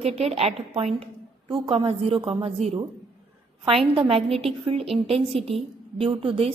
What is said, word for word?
located at point two comma zero comma zero. Find the magnetic field intensity due to this